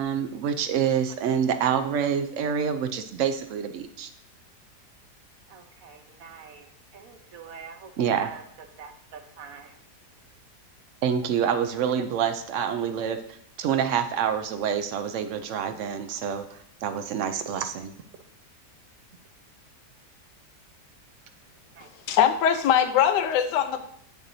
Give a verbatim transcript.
um, which is in the Algrave area, which is basically the beach. Okay, nice. Enjoy. I hope yeah. you have the best of time. Thank you. I was really blessed. I only live two and a half hours away, so I was able to drive in. So that was a nice blessing. Empress, my brother is on the